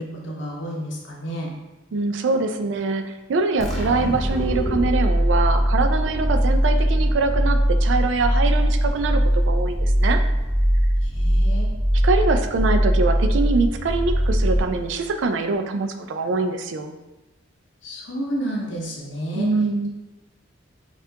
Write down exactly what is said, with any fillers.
ることが多いんですかね。うん、そうですね。夜や暗い場所にいるカメレオンは、体の色が全体的に暗くなって茶色や灰色に近くなることが多いんですね。へえ、光が少ない時は敵に見つかりにくくするために静かな色を保つことが多いんですよ。そうなんですうね。ん